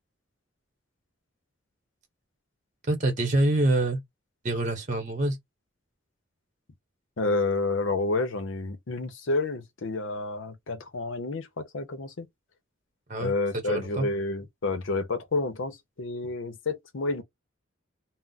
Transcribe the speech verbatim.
Toi, t'as déjà eu euh, des relations amoureuses? Euh, alors ouais, j'en ai eu une seule, c'était il y a quatre ans et demi, je crois que ça a commencé. Ah ouais? Euh, Ça a Ça a duré longtemps? duré, ça a duré pas trop longtemps, c'était sept mois et demi.